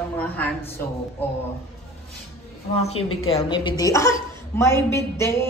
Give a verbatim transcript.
mga hand soap o mga cubicle, may bidet. Ay! May bidet!